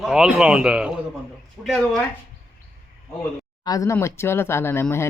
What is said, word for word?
All-rounder. आज ना मच्छीवालाच आला नाही, मग